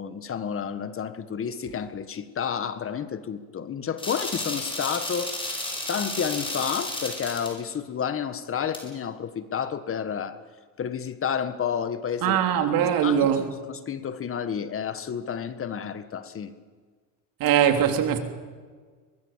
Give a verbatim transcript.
diciamo la, la zona più turistica, anche le città, veramente tutto. In Giappone ci sono stato tanti anni fa, perché ho vissuto due anni in Australia, quindi ne ho approfittato per, per visitare un po' di paesi. Ah, bello! Mi sono spinto fino a lì, e assolutamente merita, sì. Eh, questo mi